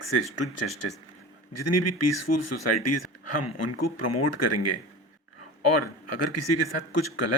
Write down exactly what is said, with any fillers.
Access to justice. जितनी भी peaceful societies हम उनको प्रमोट करेंगे, और अगर किसी के साथ कुछ गलत